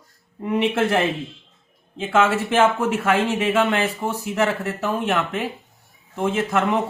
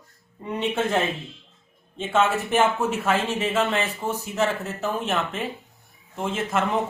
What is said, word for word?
निकल जाएगी। ये कागज पे आपको दिखाई नहीं देगा, मैं इसको सीधा रख देता हूँ यहाँ पे। तो ये थर्मोकोल